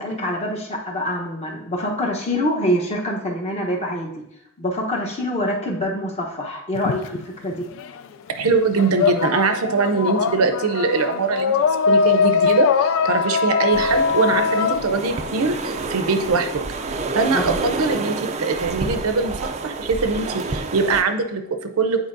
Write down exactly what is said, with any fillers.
اسالك على باب الشقه بقى عموما، بفكر اشيله، هي الشركه مسلمانا باب عادي، بفكر اشيله واركب باب مصفح، ايه رايك في الفكره دي؟ حلوة جدا جدا. انا عارفه طبعا ان انت دلوقتي ال- العماره اللي انت بتسكني فيها دي جديده، ما تعرفيش فيها اي حد، وانا عارفه ان انت بتقعدي كتير في البيت لوحدك. فانا افضل ان انت تعملي الباب المصفح بحيث ان انت يبقى عندك لك- في كل